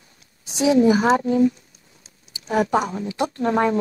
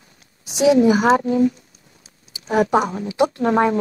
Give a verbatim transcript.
сильні, гарні пагони. Тобто ми маємо